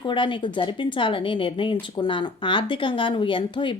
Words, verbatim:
కూడా నీకు జరిపించాలని నిర్ణయించుకున్నాను. ఆర్థికంగా నువ్వు ఎంతో